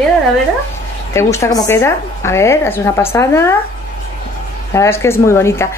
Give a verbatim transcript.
La verdad, ¿te gusta cómo queda? A ver, es una pasada. La verdad es que es muy bonita.